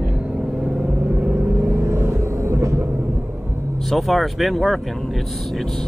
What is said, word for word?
So far it's been working. It's it's